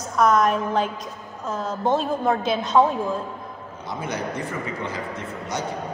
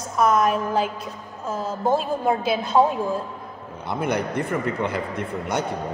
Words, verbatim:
I like uh, Bollywood more than Hollywood. I mean, like different people have different liking, right?